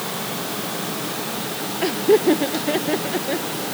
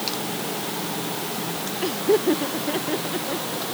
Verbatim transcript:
(no speech)